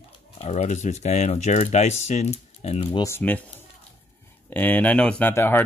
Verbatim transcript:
Arodys Vizcaíno, Jared Dyson, and Will Smith. And I know it's not that hard